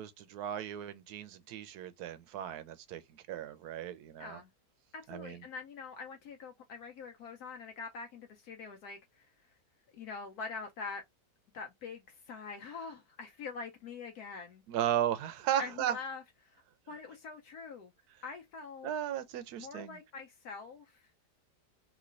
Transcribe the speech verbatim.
to draw you in jeans and t-shirt, then fine, that's taken care of, right? You know? Yeah, absolutely. I mean, and then, you know, I went to go put my regular clothes on, and I got back into the studio, was like, you know, let out that that big sigh. Oh, I feel like me again. Oh. And laughed. But it was so true. I felt oh, that's interesting. more like myself